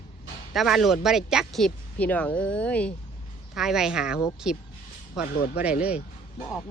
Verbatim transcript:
แต่ว่าโหลดบ่ได้จักคลิปพี่น้องเอ้ยถ่ายไว้หาหกคลิปพอดโหลดบ่ได้เลยบ่ออก